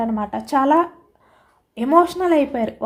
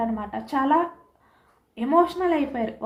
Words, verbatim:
అనమాట. చాలా ఎమోషనల్ అయిపోయారు.